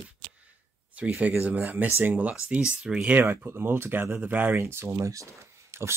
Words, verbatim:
Three figures of that missing. Well, that's these three here. I put them all together, the variants almost, of